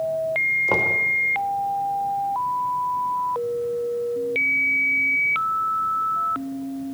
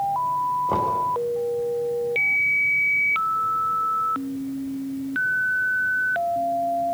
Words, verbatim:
(no speech)